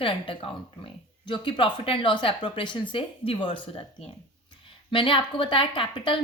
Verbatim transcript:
Current account में, जो कि प्रॉफिट एंड लॉस एप्रोप्रिएशन से रिवर्स हो जाती हैं। मैंने आपको बताया कैपिटल